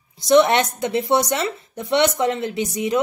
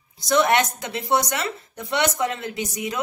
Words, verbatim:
So as the before sum, the first column will be zero.